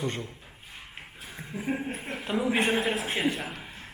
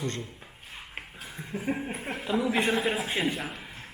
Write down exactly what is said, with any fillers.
To my ubierzemy teraz księdza.